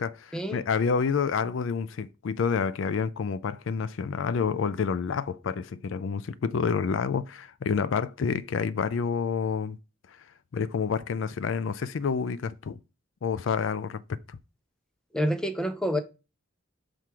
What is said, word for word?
sea, me- Sí, había oído algo de un circuito de que habían como parques nacionales o, o el de los lagos, parece que era como un circuito de los lagos. Hay una parte que hay varios, varios como parques nacionales, no sé si lo ubicas tú o sabes algo al respecto. la verdad es que conozco